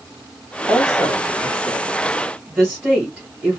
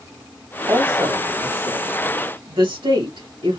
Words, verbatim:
Also, I said, the state, if